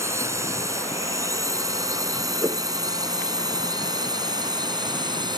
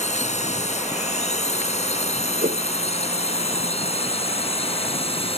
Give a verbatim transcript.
(no speech)